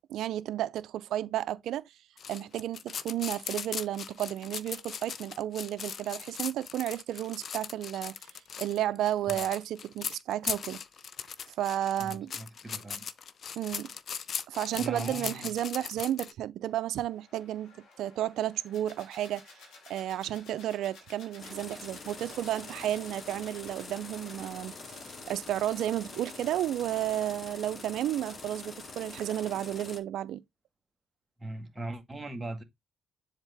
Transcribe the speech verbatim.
يعني تبدأ تدخل فايت بقى وكده، محتاج ان انت تكون في ليفل متقدم، يعني مش بيدخل فايت من اول ليفل كده، بحيث ان انت تكون عرفت الرولز بتاعت اللعبة وعرفت التكنيكس بتاعتها وكده. ف كده فعلا. فعشان تبدل من حزام لحزام بتبقى مثلا محتاج ان انت تقعد ثلاث شهور او حاجة عشان تقدر تكمل من حزام لحزام، وتدخل بقى امتحان تعمل قدامهم استعراض زي ما بتقول كده، ولو تمام خلاص بتدخل الحزام اللي بعده، الليفل اللي بعده. انا عموما بعد